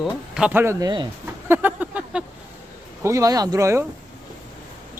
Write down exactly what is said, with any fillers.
다 팔렸네. 고기 많이 안 들어와요?